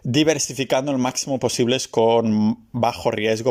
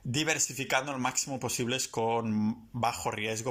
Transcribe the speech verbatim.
diversificando al máximo posible con bajo riesgo